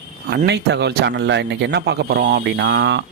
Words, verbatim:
அன்னை தகவல் சேனலில் இன்றைக்கி என்ன பார்க்க போகிறோம் அப்படின்னா,